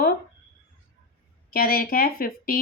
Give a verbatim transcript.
क्या दे रखा है फिफ्टी